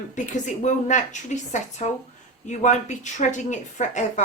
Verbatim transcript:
because it will naturally settle. You won't be treading it forever.